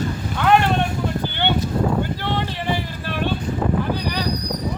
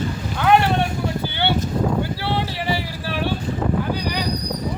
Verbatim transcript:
ஆடு வளர்ப்பு வச்சியும் கொஞ்சோண்டு இடம் இருந்தாலும் அதுல